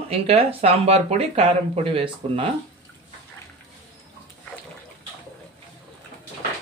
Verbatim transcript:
ఇంకా సాంబార్ పొడి, కారం పొడి వేసుకున్నా.